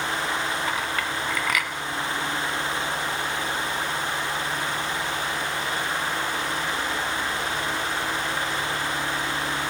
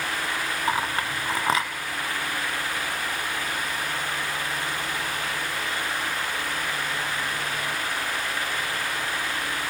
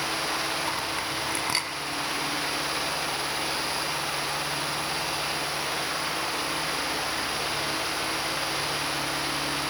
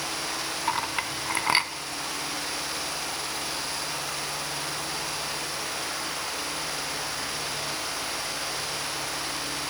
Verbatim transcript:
(no speech)